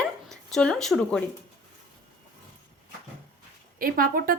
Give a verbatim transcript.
চলুন শুরু করি। এই পাঁপড়টা